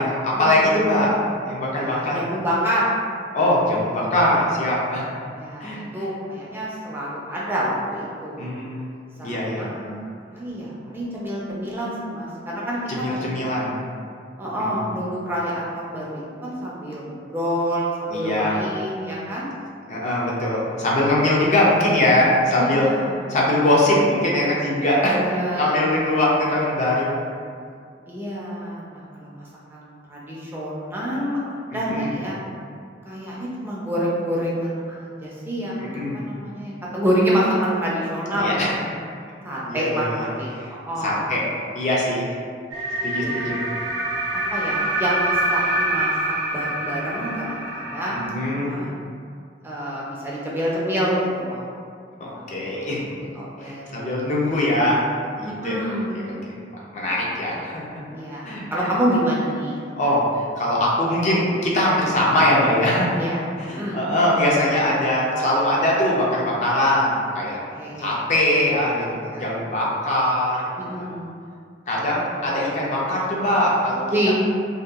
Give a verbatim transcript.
Apalagi tuh, Mbak, yang bakar-bakar? Jamu bakar. Oh, jamu bakar, siap. Ya, itu kayaknya selalu ada waktu itu. Mhm, iya iya. Sama apalagi ya, paling cemil-cemilan sih, Mas, karena kan kita Cemil-cemilan, heeh, mhm. nunggu perayaan tahun baru itu kan sambil ngobrol, sambil Iya. main, ya kan? Heeh, betul. Sambil ngemil juga mungkin ya, sambil Iya. sambil gosip mungkin ya kan juga, sambil Bener. nunggu waktu tahun baru. Iya. Nah, kalau masakan tradisional ada nggak Mhm. ya? Kayaknya cuma goreng-gorengan aja sih yang, apa Mhm. namanya, yang kategorinya masakan tradisional Iya. ya. Sate Gitu, mah tradisional. sate, iya sih, setuju setuju. Apa ya, yang bisa dimasak bareng-bareng kadang-kadang Mhm. sama, eee, bisa dicemil-cemil gitu loh. Oke, Oke. sambil nunggu ya, gitu. Oke Mhm. oke, me menarik ya. Iya. Kalau kamu gimana nih? Oh, kalau aku mungkin kita hampir sama ya, Mbak, ya. Iya, mhm. Heeh, biasanya ada selalu ada tuh bakar-bakaran, kayak Oke. sate, ada jamu bakar, eee, Mhm. kadang ada ikan bakar tuh, Mbak, kalau kita Wih.